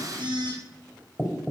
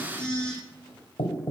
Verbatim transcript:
(no speech)